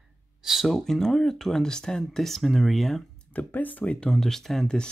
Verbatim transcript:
So in order to understand dysmenorrhea, the best way to understand this